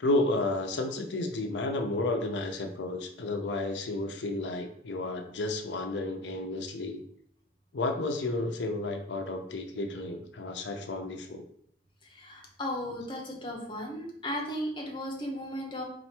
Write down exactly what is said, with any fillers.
Bro, uh, some cities demand a more organized approach. Otherwise, you would feel like you are just wandering aimlessly. What was your favorite part of the catering, aside from the food? Oh, that's a tough one. I think it was the moment of